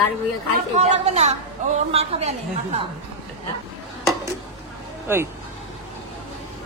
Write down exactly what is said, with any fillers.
আর বুয়ে খাইছে এটা লাগবে না ও মা খাবে না মা খাও এই